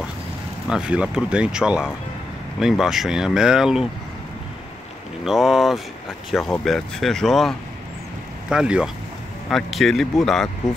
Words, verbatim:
Na Vila Prudente, olha lá, ó. Lá embaixo em Amelo, nove, aqui a Roberto Feijó, tá ali, ó, aquele buraco